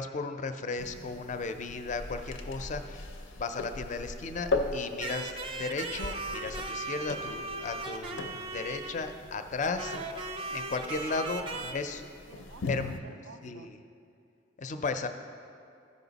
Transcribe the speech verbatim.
por un refresco, una bebida, cualquier cosa, vas a la tienda de la esquina y miras derecho, miras a tu izquierda, a tu, a tu derecha, atrás, en cualquier lado, es hermoso. Es un paisaje